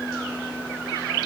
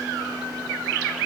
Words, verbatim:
(no speech)